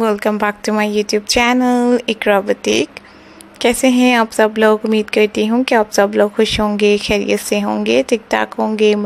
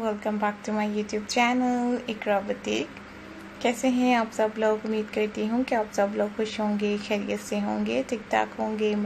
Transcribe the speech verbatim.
Welcome back to my YouTube channel Iqra boutique. कैसे हैं आप सब लोग? उम्मीद करती हूँ कि आप सब लोग खुश होंगे, खैरियत से होंगे, ठीक ठाक होंगे,